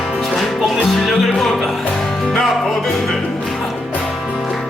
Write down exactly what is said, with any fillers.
잘 뽑는 실력을 볼까? 나 보던데.